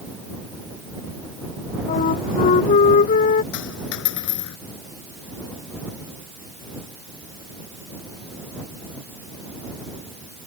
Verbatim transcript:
(no speech)